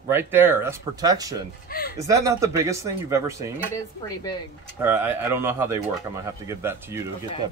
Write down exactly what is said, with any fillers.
Right there, that's protection. Is that not the biggest thing you've ever seen? It is pretty big. All right, I, I don't know how they work. I'm gonna have to give that to you to okay. get that